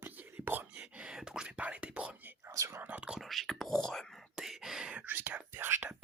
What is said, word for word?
oublié les premiers. Donc je vais parler des premiers hein, sur un ordre chronologique pour remonter jusqu'à Verstappen